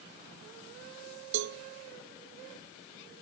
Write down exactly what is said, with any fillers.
(no speech)